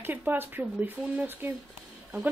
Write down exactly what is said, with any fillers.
Kickback's purely fun in this game. I'm gonna